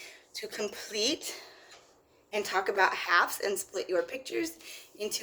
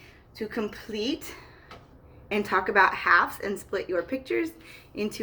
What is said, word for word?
to complete and talk about halves and split your pictures into